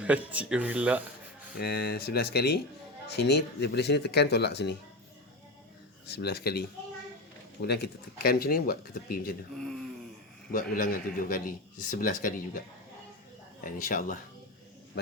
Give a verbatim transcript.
Cik gelak. Uh, sebelas kali. Sini, daripada sini tekan, tolak sini. sebelas kali. Kemudian kita tekan macam ni, buat ke tepi macam tu. Buat ulangan tujuh kali. sebelas kali juga. Dan insya-Allah